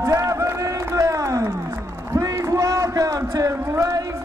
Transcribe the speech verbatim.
Devon, England, please welcome to Raise